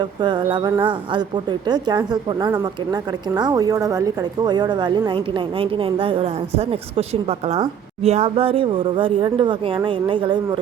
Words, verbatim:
இப்போ லெவனா அது போட்டுக்கிட்டு கேன்சல் பண்ணால் நமக்கு என்ன கிடைக்குன்னா ஒய்யோட வேல்யூ கிடைக்கும். ஒய்யோட value ninety nine ninety nine தான் இதோட ஆன்சர். நெக்ஸ்ட் கொஸ்டின் பார்க்கலாம். வியாபாரி ஒருவர் இரண்டு வகையான எண்ணெய்களை முறை